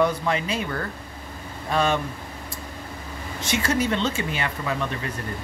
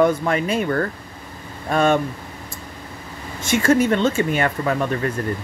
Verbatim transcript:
was my neighbor. Um, she couldn't even look at me after my mother visited.